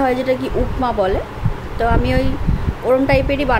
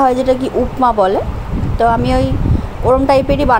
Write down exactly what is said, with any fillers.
হয় যেটা কি উপমা বলে। তো আমি ওই ওরম টাইপেরই বানাই।